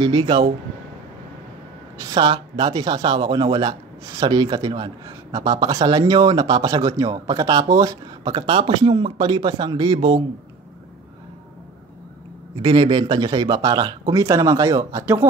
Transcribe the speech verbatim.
Liligaw sa dati sa asawa ko na wala sa sariling katinuan. Napapakasalan nyo, napapasagot nyo. Pagkatapos, pagkatapos nyo magpalipas ng libog, ibinebenta nyo sa iba para kumita naman kayo. At yung